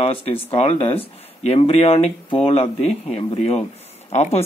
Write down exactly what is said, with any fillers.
last is called as embryonic pole of the embryo. Opposite